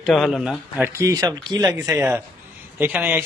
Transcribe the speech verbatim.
এটা হলো না আর কি সব কি লাগিছে এখানে